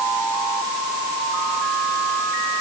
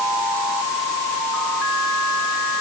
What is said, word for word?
(no speech)